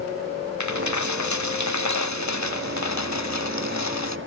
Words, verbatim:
(no speech)